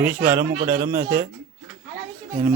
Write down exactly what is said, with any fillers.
વિશ્વા રમકડા રમે છે.